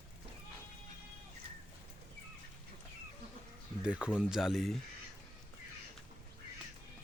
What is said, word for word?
দেখুন জালি